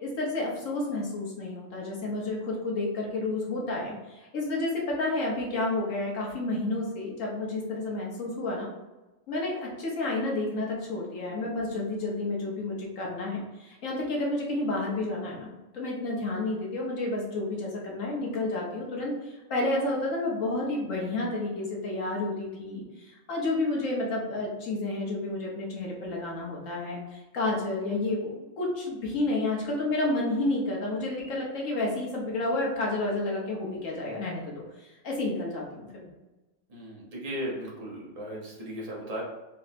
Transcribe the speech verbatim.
इस तरह से अफ़सोस महसूस नहीं होता, जैसे मुझे खुद को देख कर के रोज़ होता है। इस वज़ह से पता है अभी क्या हो गया है, काफ़ी महीनों से जब मुझे इस तरह से महसूस हुआ ना, मैंने अच्छे से आईना देखना तक छोड़ दिया है। मैं बस जल्दी-जल्दी में जो भी मुझे करना है, यहाँ तक कि अगर मुझे कहीं बाहर भी जाना है ना, तो मैं इतना ध्यान नहीं देती हूँ, मुझे बस जो भी जैसा करना है निकल जाती हूँ तुरंत। पहले ऐसा होता था मैं बहुत ही बढ़िया तरीके से तैयार होती थी। अ, जो भी मुझे मतलब अ, चीज़ें हैं, जो भी मुझे अपने चेहरे पर लगाना होता है, काजल या ये वो, कुछ भी नहीं। आजकल तो मेरा मन ही नहीं करता, मुझे देखकर लगता है कि वैसे ही सब बिगड़ा हुआ है, काजल-वाजल लगा के हो भी क्या जाएगा, रहने तो दो। ऐसे ही निकल जाती हूँ फिर। हुँ, देखिए बिल्कुल अ, जिस तरीके से आप बता